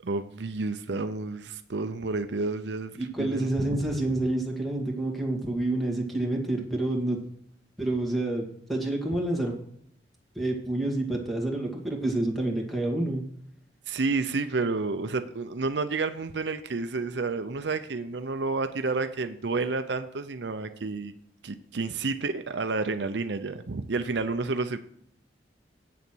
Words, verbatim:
Obvio, estábamos todos moreteados ya ¿Y cuál es después. esa sensación? O sea, yo he visto que la gente como que un poco y una vez se quiere meter, pero no, pero o sea, está chévere como lanzar eh, puños y patadas a lo loco, pero pues eso también le cae a uno. Sí, sí, pero, o sea, no, no llega al punto en el que se- o sea, uno sabe que no, no lo va a tirar a que duela tanto, sino a que, que, que incite a la adrenalina ya. Y al final uno solo se